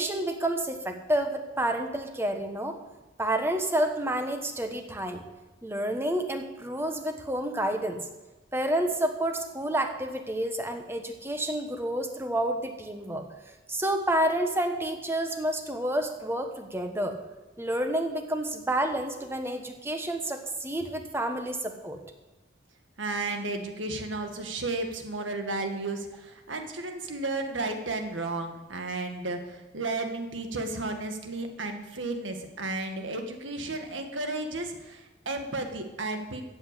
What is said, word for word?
Education becomes effective with parental care, you know. Parents help manage study time. Learning improves with home guidance. Parents support school activities and education grows throughout the teamwork. So, parents and teachers must first work together. Learning becomes balanced when education succeeds with family support. And education also shapes moral values, and students learn right and wrong, and uh, learning teaches honestly and fairness, and education encourages empathy, and people